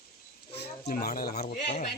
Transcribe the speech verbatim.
ನಿಮ್ಮ ಮಾಡಲ್ಲ ಮಾರ್ಬೇಕಾ